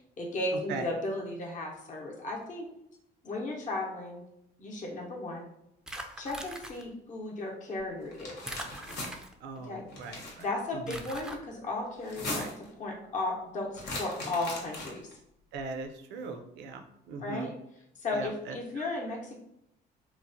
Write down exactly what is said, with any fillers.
It gave you the Okay. ability to have service. I think when you're traveling, you should, number one, check and see who your carrier is, okay? Oh, right, right. That's a big Mhm. one because all carriers don't support all don't support all countries, That is true. Yeah. right? Mhm. So if Yep, that's if you're true. in Mexico